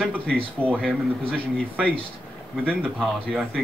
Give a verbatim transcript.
sympathies for him and the position he faced within the party, I think